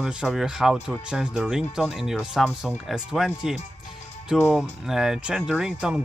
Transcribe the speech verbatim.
I will show you how to change the ringtone in your Samsung S twenty. To uh, change the ringtone,